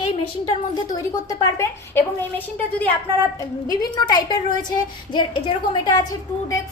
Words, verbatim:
এই মেশিনটার মধ্যে তৈরি করতে পারবেন। এবং এই মেশিনটা যদি আপনারা বিভিন্ন টাইপের রয়েছে, যে যেরকম এটা আছে টু ডেক